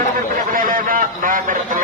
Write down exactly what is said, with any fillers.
nomor